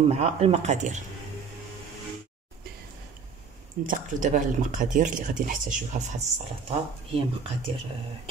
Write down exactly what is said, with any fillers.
مع المقادير. ننتقلوا دابا للمقادير اللي غادي نحتاجوها في هذه السلطه. هي مقادير